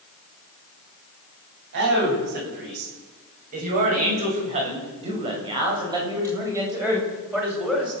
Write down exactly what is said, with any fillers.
"Oh," said the priest, "if you are an angel from heaven, do let me out, and let me return again to earth, for it is worse